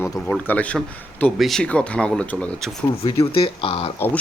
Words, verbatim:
মতো volt collection. তো বেশি কথা না বলে চলে যাচ্ছে ফুল ভিডিওতে। আর অবশ্যই